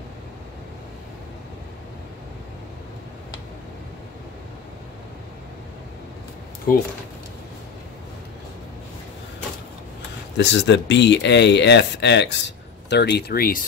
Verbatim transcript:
Cool. This is the B A F X thirty-three